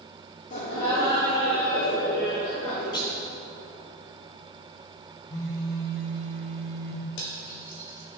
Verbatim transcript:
(no speech)